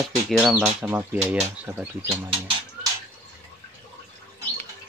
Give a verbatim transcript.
pikiran lah sama biaya sahabat idamannya.